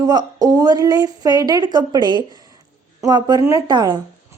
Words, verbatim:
किंवा overlay faded कपडे वापरणं टाळा.